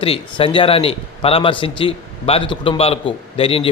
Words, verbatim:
మంత్రి సంధ్యారాణి పరామర్శించి బాధిత కుటుంబాలకు ధైర్యం